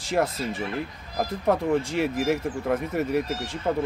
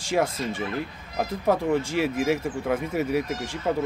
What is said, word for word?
și a sângelui, atât patologie directă cu transmitere directă, cât și patologie